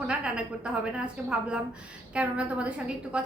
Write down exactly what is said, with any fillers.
না, রান্না করতে হবে না আজকে ভাবলাম, কেননা তোমাদের সঙ্গে একটু কথা